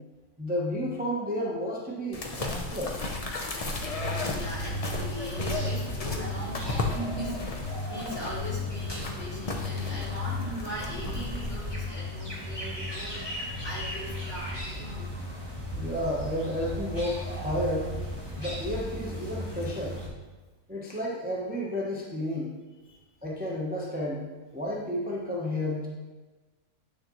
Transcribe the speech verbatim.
The view from there must be spectacular. Really, um, this means always feeling patient, and I want my A I to this atmosphere before I lift the eye. Yeah, and as we walk higher, the air feels even fresher. It's like every breath is clean. I can understand why people come here.